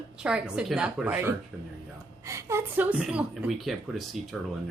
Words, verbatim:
sharks no, in that part. We cannot put a shark in there, yeah. That's so small. And we can't put a sea turtle in there.